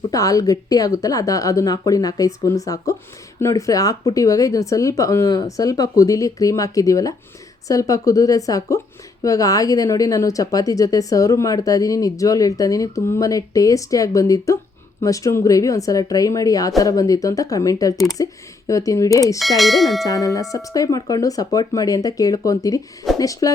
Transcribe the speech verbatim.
ಬಿಟ್ಟು ಹಾಲು ಗಟ್ಟಿ ಆಗುತ್ತಲ್ಲ ಅದು ಅದನ್ನು ಹಾಕ್ಕೊಳ್ಳಿ, ನಾಲ್ಕೈದು ಸ್ಪೂನು ಸಾಕು ನೋಡಿ. ಫ್ರೈ ಹಾಕ್ಬಿಟ್ಟು ಇವಾಗ ಇದನ್ನು ಸ್ವಲ್ಪ ಸ್ವಲ್ಪ ಕುದೀಲಿ, ಕ್ರೀಮ್ ಹಾಕಿದ್ದೀವಲ್ಲ ಸ್ವಲ್ಪ ಕುದಿದ್ರೆ ಸಾಕು. ಇವಾಗ ಆಗಿದೆ ನೋಡಿ, ನಾನು ಚಪಾತಿ ಜೊತೆ ಸರ್ವ್ ಮಾಡ್ತಾಯಿದ್ದೀನಿ. ನಿಜವಾಗ್ಲೂ ಹೇಳ್ತಾ ಇದ್ದೀನಿ, ತುಂಬಾ ಟೇಸ್ಟಿಯಾಗಿ ಬಂದಿತ್ತು ಮಶ್ರೂಮ್ ಗ್ರೇವಿ. ಒಂದು ಸಲ ಟ್ರೈ ಮಾಡಿ ಯಾವ ಥರ ಬಂದಿತ್ತು ಅಂತ ಕಮೆಂಟಲ್ಲಿ ತಿಳಿಸಿ. ಇವತ್ತಿನ ವಿಡಿಯೋ ಇಷ್ಟ ಆಗಿದೆ, ನನ್ನ ಚಾನಲ್ನ ಸಬ್ಸ್ಕ್ರೈಬ್ ಮಾಡಿಕೊಂಡು ಸಪೋರ್ಟ್ ಮಾಡಿ ಅಂತ ಕೇಳ್ಕೊತೀನಿ. ನೆಕ್ಸ್ಟ್